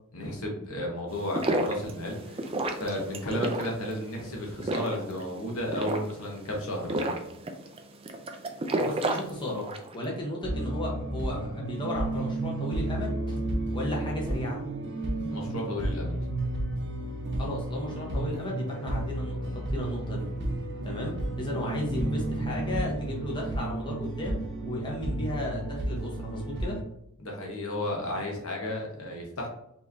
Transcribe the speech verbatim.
نحسب موضوع راس المال، فمن كلامك كده احنا لازم نحسب الخساره اللي هتبقى موجوده اول مثلا كام شهر. مش خساره، ولكن نقطه ان هو هو بيدور على مشروع طويل الامد ولا حاجه سريعه؟ مشروع طويل الامد. خلاص لو مشروع طويل الامد يبقى احنا عدينا النقطه، تخطينا النقطه دي. تمام؟ اذا هو عايز ينفست في حاجه تجيب له دخل على مدار قدام ويأمن بيها دخل الاسره، مظبوط كده؟ ده حقيقي، هو عايز حاجه يفتح